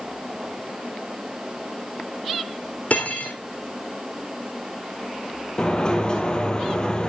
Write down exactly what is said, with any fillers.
(no speech)